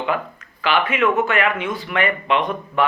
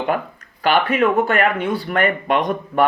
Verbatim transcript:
का। काफ़ी लोगों का यार न्यूज़ मैं बहुत बार